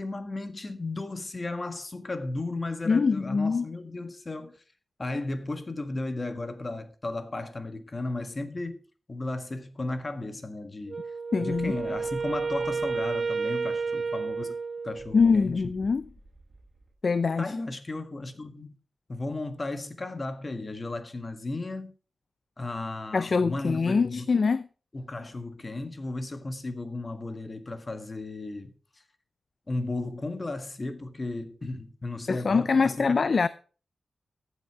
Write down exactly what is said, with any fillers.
extremamente doce, era um açúcar duro, mas era, ah, nossa, Uhum. meu Deus do céu. Aí depois que eu dei uma ideia agora para tal da pasta americana, mas sempre o glacê ficou na cabeça, né? De, de quem Sim. é. Assim como a torta salgada também, o cachorro, o famoso cachorro quente. Uhum. Tá aí, Verdade. acho que eu, acho que eu vou montar esse cardápio aí, a gelatinazinha, a, Cachorro mano, quente, né? o cachorro quente. Vou ver se eu consigo alguma boleira aí para fazer um bolo com glacê, porque eu não O sei pessoal não agora quer como é mais que o cara. trabalhar.